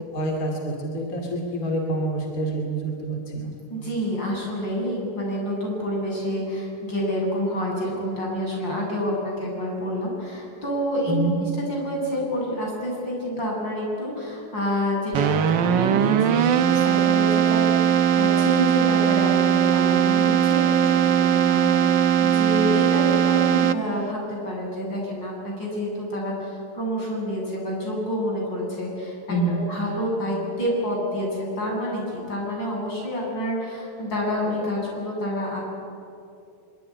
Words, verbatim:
ভয় কাজ করছে। তো এটা আসলে কিভাবে কমাবো সেটা আসলে বুঝে উঠতে পারছি না। জি, আসলেই মানে নতুন পরিবেশে গেলে এরকম হয় যেরকমটা আমি আসলে আগেও আপনাকে একবার বললাম। তো এই হুম, জিনিসটা যে হয়েছে পরি আস্তে, আস্তেই কিন্তু আপনার একটু আ যেটা করতে হবে নিজেকে একটু সাইকোলজিক্যাল আ চেঞ্জ এর ব্যাপারে আপনাকে ভাবা হচ্ছে যে এটা কিন্তু আপনি আ ভাবতে পারেন যে দেখেন আপনাকে যেহেতু তারা প্রমোশন দিয়েছে বা যোগ্য মনে করেছে, হুম, একটা ভালো দায়িত্বের পদ দিয়েছে। তার মানে কি? তার মানে অবশ্যই আপনার দ্বারা ওই কাজগুলো দ্বারা